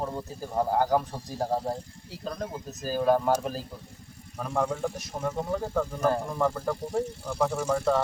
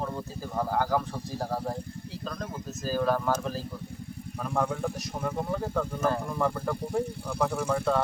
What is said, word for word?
পরবর্তীতে ভালো আগাম সবজি লাগা যায়। এই কারণে বলতেছে ওরা মার্বেলেই করবে, মানে মার্বেলটাতে সময় কম লাগে, তার জন্য আপনার মার্বেলটা করবে, পাশাপাশি মাটিটা